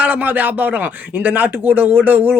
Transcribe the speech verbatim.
வியாபாரம் இந்த நாட்டுக்கு